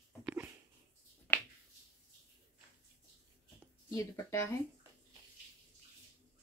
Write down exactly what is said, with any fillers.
ये दुपट्टा है।